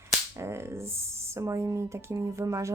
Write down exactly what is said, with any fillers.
z moimi takimi wymarzonymi